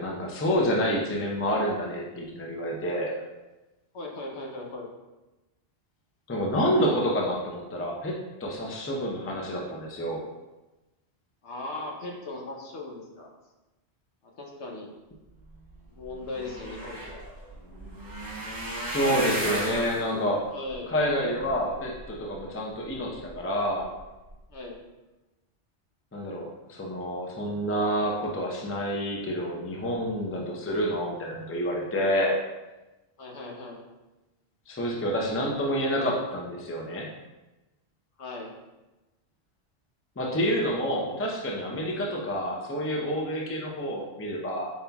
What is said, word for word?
なんかそうじゃない一面もあるんだねっていきなり言われて、はいはいはいはいはい。なんか何のことかなと思ったら、ペット殺処分の話だったんですよ。ああ、ペットの殺処分ですか。あ、確かに問題ですね、日本では。そうですよね。なんかはい、海外ではペットとかもちゃんと命だから、はい、なんだろう、その、そんなことはしないけど、日本だとするのみたいなこと言われて、はいはいはい。正直私何とも言えなかったんですよね。はい。まあ、っていうのも、確かにアメリカとか、そういう欧米系の方を見れば、